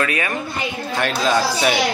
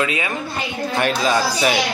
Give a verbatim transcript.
Sodium hydroxide.